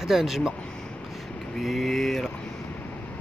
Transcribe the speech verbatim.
حدا نجمة كبيرة.